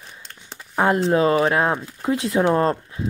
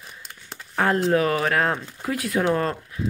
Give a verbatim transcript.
Allora, qui ci sono